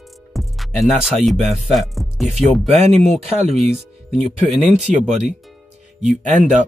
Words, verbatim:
And that's how you burn fat. If you're burning more calories than you're putting into your body, you end up